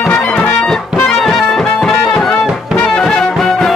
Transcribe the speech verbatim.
(no speech)